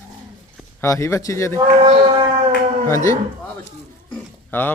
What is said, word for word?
ਆਹੀ ਬੱਚੀ ਜੀ ਇਹਦੀ ਹਾਂਜੀ